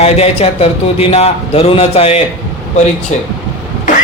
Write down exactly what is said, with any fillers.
कायद्याच्या तरतुदींना धरूनच आहे. परिच्छेद